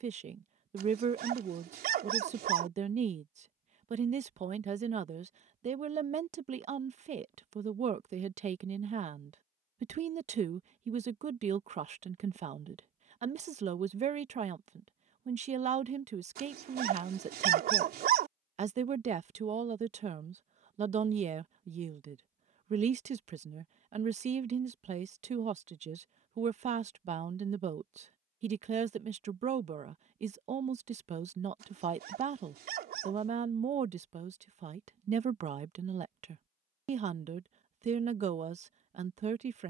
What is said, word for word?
fishing, the river and the woods would have supplied their needs. But in this point, as in others, they were lamentably unfit for the work they had taken in hand. Between the two he was a good deal crushed and confounded, and Missus Lowe was very triumphant when she allowed him to escape from her hands at ten o'clock. As they were deaf to all other terms, Laudonnière yielded, released his prisoner, and received in his place two hostages who were fast bound in the boats. He declares that Mister Browborough is almost disposed not to fight the battle, though a man more disposed to fight never bribed an elector. Three hundred Thir na Goas and thirty French